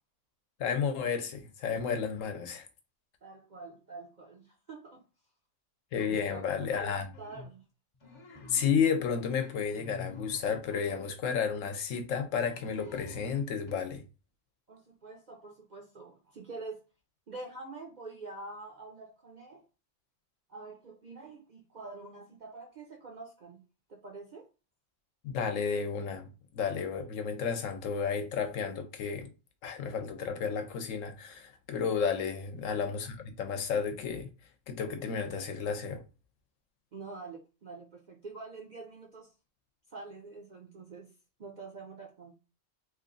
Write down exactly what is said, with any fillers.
Sabe moverse, sabe mover las manos. Tal cual, tal cual. Qué ¿Te bien, vale. podría Ah, gustar? sí, de pronto me puede llegar a gustar, pero deberíamos cuadrar una cita para que me lo presentes, vale. Por supuesto, por supuesto. Si quieres, déjame, voy a hablar con él, a ver qué opina y, y cuadro una cita para que se conozcan. ¿Te parece? Dale de una, dale. Yo mientras tanto voy ahí trapeando que ay, me faltó trapear la cocina, pero dale, hablamos ahorita más tarde que, que tengo que terminar de hacer el aseo. No, dale, dale, perfecto. Igual en diez minutos sale de eso, entonces no te vas a demorar tanto.